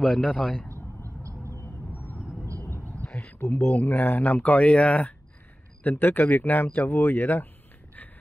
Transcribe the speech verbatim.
bên đó thôi. Buồn buồn nằm coi uh, tin tức ở Việt Nam cho vui vậy đó.